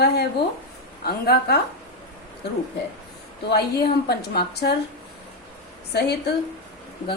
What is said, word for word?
है वो अंगा का रूप है। तो आइए हम पंचमाक्षर सहित